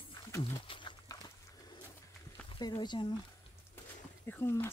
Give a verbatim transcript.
Uh-huh. Pero ya no. Es como más